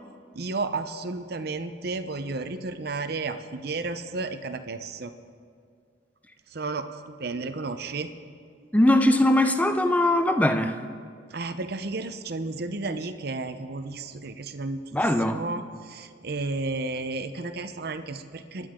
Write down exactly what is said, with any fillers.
Io assolutamente voglio ritornare a Figueras e Cadaqués. Sono stupende, le conosci? Non ci sono mai stata, ma va bene. Eh, perché a Figueras c'è il museo di Dalì che, che avevo visto, che mi piace Bello. tantissimo. E, e Cadaqués anche è super carino.